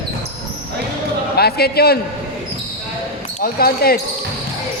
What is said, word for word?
Basket yun. All counted.